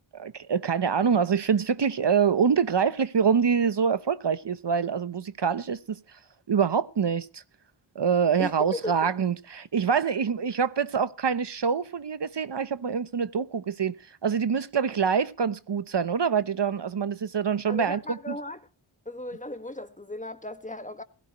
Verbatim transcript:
Äh, Keine Ahnung, also ich finde es wirklich äh, unbegreiflich, warum die so erfolgreich ist, weil also musikalisch ist es überhaupt nicht äh, herausragend. Ich weiß nicht, ich, ich habe jetzt auch keine Show von ihr gesehen, aber ich habe mal irgend so eine Doku gesehen. Also die müsste, glaube ich, live ganz gut sein, oder? Weil die dann, also man, das ist ja dann schon Also ich habe mal beeindruckend. gehört, also ich weiß nicht, wo ich das gesehen habe, dass die halt auch